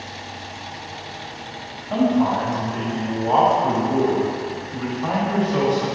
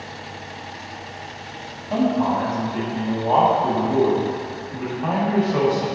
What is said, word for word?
Sometimes, taking a walk through the woods, you would find yourself